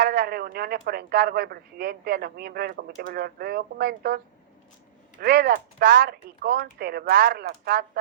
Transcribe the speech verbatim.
Para las reuniones por encargo del presidente a los miembros del Comité de Documentos, redactar y conservar las actas